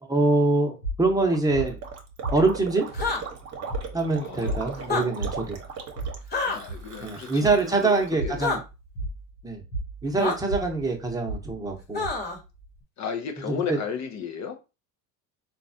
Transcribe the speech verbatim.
어 그런 건 이제 얼음찜질 하면 될까요? 모르겠네요 저도. 네. 의사를 찾아가는 게 가장 네 의사를 찾아가는 게 가장 좋은 것 같고 아 이게 병원에 근데 갈 일이에요?